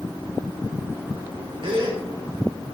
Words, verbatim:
(no speech)